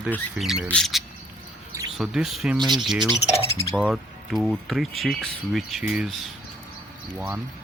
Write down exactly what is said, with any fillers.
this female. So this female gave birth to three chicks, which is one